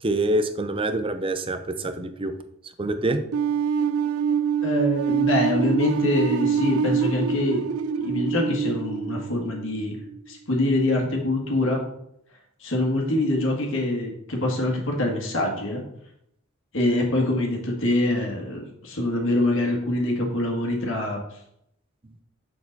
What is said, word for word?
che secondo me dovrebbe essere apprezzata di più. Secondo te? Eh, beh, ovviamente sì, penso che anche i videogiochi siano una forma di, si può dire, di arte e cultura. Ci sono molti videogiochi che, che possono anche portare messaggi, eh. E poi, come hai detto te, eh, sono davvero magari alcuni dei capolavori tra